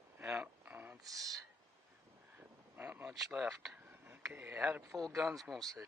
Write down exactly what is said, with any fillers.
Yeah, it's not much left. Okay, had it full guns most of the